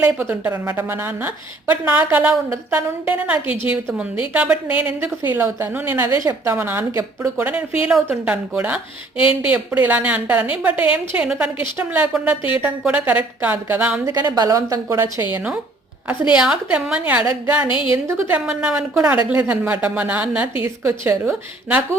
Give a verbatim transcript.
అయిపోతుంటారు అనమాట మా నాన్న. బట్ నాకు అలా ఉండదు, తను ఉంటేనే నాకు ఈ జీవితం ఉంది కాబట్టి నేను ఎందుకు ఫీల్ అవుతాను, నేను అదే చెప్తాను మా నాన్నకి ఎప్పుడు కూడా. నేను ఫీల్ అవుతుంటాను కూడా, ఏంటి ఎప్పుడు ఇలానే అంటారని. బట్ ఏం చేయను, తనకి ఇష్టం లేకుండా తీయటం కూడా కరెక్ట్ కాదు కదా, అందుకనే బలవంతం కూడా చేయను. అసలు ఈ ఆకు తెమ్మని అడగగానే ఎందుకు తెమ్మన్నామని కూడా అడగలేదన్నమాట, మా నాన్న తీసుకొచ్చారు. నాకు